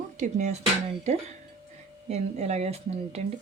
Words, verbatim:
tiffin వేస్తున్నానంటే ఎలాగేస్తున్నానంటే అండి